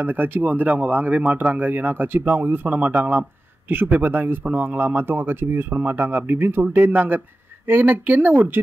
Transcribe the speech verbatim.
அந்த கர்ச்சீப்பை வந்துட்டு அவங்க வாங்கவே மாட்டுறாங்க. ஏன்னா கர்ச்சீப்லாம் அவங்க யூஸ் பண்ண மாட்டாங்களாம், டிஷ்யூ பேப்பர் தான் யூஸ் பண்ணுவாங்களாம், மற்றவங்க கர்ச்சீப் யூஸ் பண்ண மாட்டாங்க அப்படி இப்படின்னு சொல்லிட்டே இருந்தாங்க. எனக்கு என்ன ஒரு